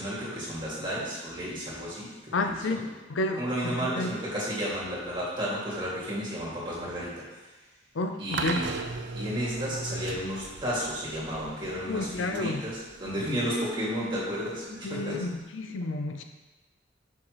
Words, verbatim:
Creo que son las Lights o Lays, algo así, creo que Ah, sí, son. ok, Como lo mismo ok. mal, sino que acá se llaman, la, la adaptaron pues a la región y se llaman papas margarita. Oh, Y, ok. y en estas salían unos tazos, se llamaban, que eran unas Mm, claro. figuritas, donde venían los Pokémon, ¿te acuerdas? Sí, muchísimo, muchísimo.